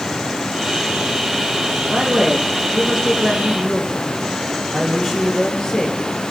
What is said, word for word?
By the way, you must take let me know. I wish you the same.